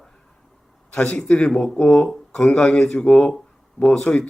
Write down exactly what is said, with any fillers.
자식들이 먹고 건강해지고 뭐 소위